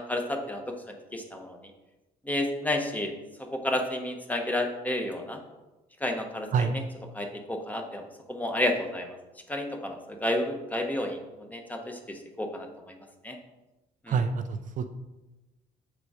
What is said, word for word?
軽さっていうのは読書に適したものに。で、ないし、そこから睡眠に繋げられるような、光の軽さはい。にね、ちょっと変えていこうかなって、そこもありがとうございます。光とかのそういう外部外部要因をね、ちゃんと意識していこうかなと思いますね。うはい、ん。あと、そ